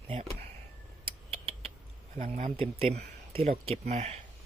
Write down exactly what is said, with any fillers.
เนี่ยพลังน้ำเต็มๆที่เราเก็บมา